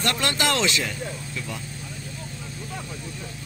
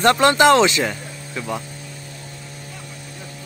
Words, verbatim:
Zaplątało się chyba.